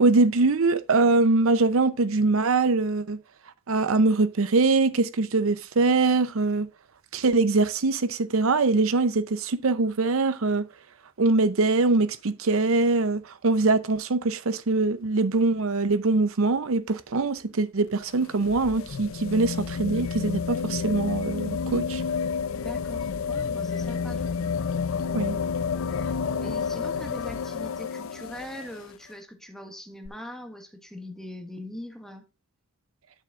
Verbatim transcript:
Au début, euh, bah, j'avais un peu du mal euh, à, à me repérer, qu'est-ce que je devais faire, euh, quel exercice, et cetera. Et les gens, ils étaient super ouverts, euh, on m'aidait, on m'expliquait, euh, on faisait attention que je fasse le- les bons, euh, les bons mouvements. Et pourtant, c'était des personnes comme moi hein, qui, qui venaient s'entraîner, qui n'étaient pas forcément euh, coach. D'accord. Ouais, bah, c'est sympa de leur part. Oui. Et sinon, tu as des activités culturelles, euh, tu, est-ce que tu vas au cinéma ou est-ce que tu lis des, des livres?